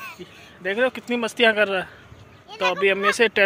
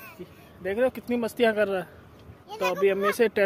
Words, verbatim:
देख रहे हो कितनी मस्तियाँ कर रहा है। तो अभी हम में से